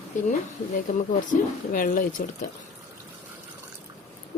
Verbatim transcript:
പിന്നെ ഇതിലേക്ക് നമുക്ക് കുറച്ച് വെള്ളം ഒഴിച്ച് കൊടുക്കാം.